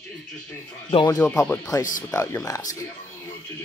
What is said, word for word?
go into a public place without your mask.